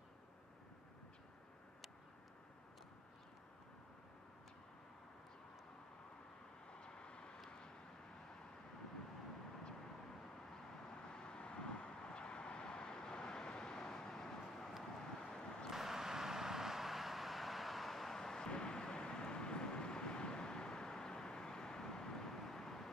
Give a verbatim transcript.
(no speech)